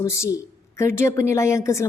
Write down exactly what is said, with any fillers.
Kerja penilaian keselamatan